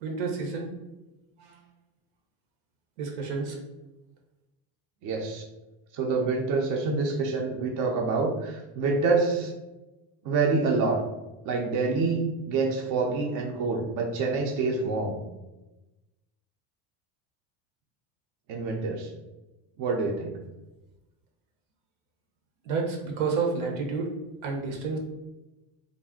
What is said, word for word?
Winter season discussions. Yes. So the winter session discussion we talk about winters vary a lot. Like Delhi gets foggy and cold, but Chennai stays warm in winters. What do you think? That's because of latitude and distance